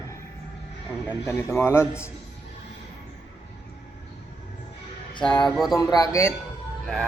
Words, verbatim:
Ang ganda nito mga lods. Sa gutom bracket,